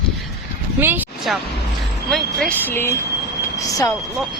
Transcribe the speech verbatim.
Ми, ми прийшли в село.